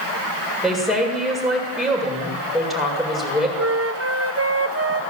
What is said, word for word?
They say he is like Fielding, they talk of his wit